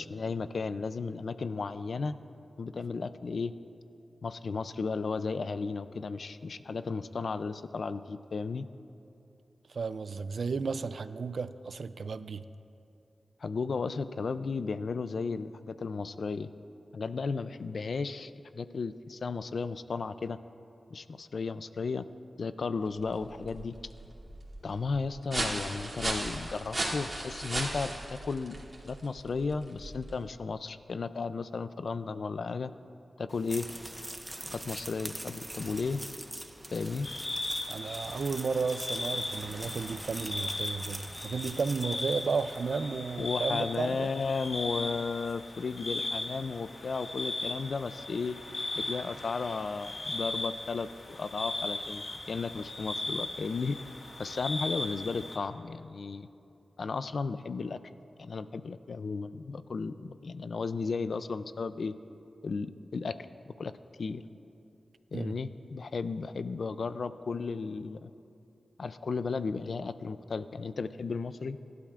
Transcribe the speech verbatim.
من اي مكان، لازم من اماكن معينه تكون بتعمل اكل ايه مصري مصري بقى، اللي هو زي اهالينا وكده، مش مش الحاجات المصطنعه اللي لسه طالعه جديد، فاهمني؟ فاهم قصدك، زي ايه مثلا؟ حجوجة، قصر الكبابجي. حجوجة وقصر الكبابجي بيعملوا زي الحاجات المصريه. الحاجات بقى اللي ما بحبهاش الحاجات اللي تحسها مصريه مصطنعه كده، مش مصريه مصريه، زي كارلوس بقى والحاجات دي. طعمها يا اسطى يعني انت لو جربته تحس ان انت بتاكل حاجات مصريه، بس انت مش في مصر، كأنك قاعد مثلا في لندن ولا حاجه تاكل ايه حاجات مصريه. طب طب وليه؟ فاهمني؟ انا اول مرة اصلا اعرف ان الاماكن دي بتعمل ملوخية كده. الاماكن دي بتعمل ملوخية بقى وحمام والكلام ده بتاعنا. وحمام وفريك بالحمام وبتاع وكل الكلام ده، بس ايه بتلاقي اسعارها ضربة تلات اضعاف، علشان كأنك مش في مصر بقى، فاهمني؟ بس اهم حاجة بالنسبة لي الطعم يعني. انا اصلا بحب الاكل، يعني انا بحب الاكل عموما، باكل يعني، انا وزني زايد اصلا بسبب ايه ال- الاكل، باكل اكل كتير، امم. فاهمني؟ بحب بحب اجرب كل ال... عارف كل بلد بيبقى ليها اكل مختلف، يعني انت بتحب المصري